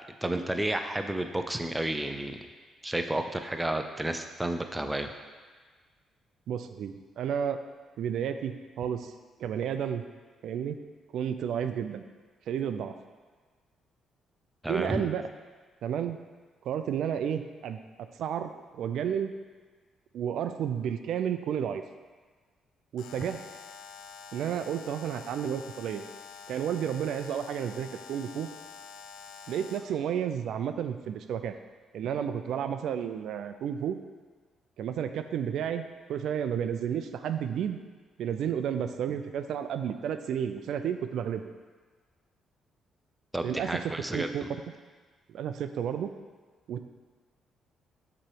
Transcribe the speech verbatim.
طب انت ليه حابب البوكسنج قوي يعني؟ شايفه اكتر حاجه تناسب تناسبك كهوايه؟ بص يا سيدي، انا في بداياتي خالص كبني ادم، فاهمني، كنت ضعيف جدا، شديد الضعف. الى ان تمام. بقى، تمام، قررت ان انا ايه أت- اتسعر واتجنن وارفض بالكامل كوني ضعيف. واتجهت ان انا قلت مثلا هتعلم فنون قتاليه. كان والدي ربنا يعزه اول حاجه نزلت كانت كونج فو. لقيت نفسي مميز عامه في الاشتباكات. ان انا لما كنت بلعب مثلا آه، كونج فو، كان مثلا الكابتن بتاعي كل شويه ما بينزلنيش تحدي جديد، بينزلني قدام. بس راجل انت كده بتلعب قبلي بثلاث سنين وسنتين كنت بغلبه. طب دي حاجه للاسف سبت كويسه الكونج فو جدا. برضه، للاسف سبته برضه.